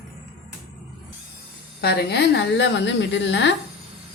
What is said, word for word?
பாருங்கள் நல்லா வந்து மிடில்